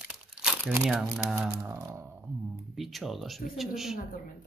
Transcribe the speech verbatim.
Que venía una, un bicho o dos bichos. Una tormenta.